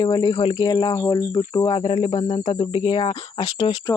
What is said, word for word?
ಒಲಿ ಹೊಲಿಗೆ ಎಲ್ಲ ಹೊಲ್ಬಿಟ್ಟು ಅದರಲ್ಲಿ ಬಂದಂಥ ದುಡ್ಡಿಗೆ ಅಷ್ಟು ಅಷ್ಟು